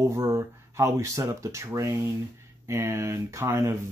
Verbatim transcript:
over how we set up the terrain and kind of